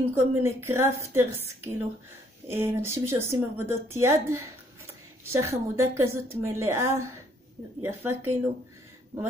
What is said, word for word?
עם כל מיני קראפטרס, כאילו, אנשים שעושים עבודות יד. אישה חמודה כזאת מלאה, יפה כאילו.